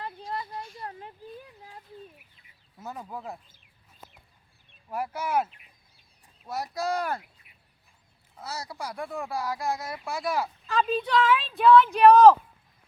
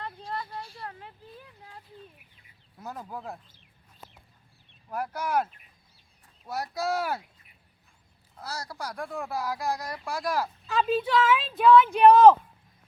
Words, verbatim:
Mana boga? Wakan, wakan. Ah, kepada tu, tak agak agak paga. Abi tu air jauh jauh.